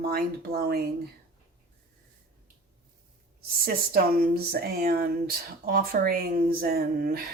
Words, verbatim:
mind-blowing systems and offerings and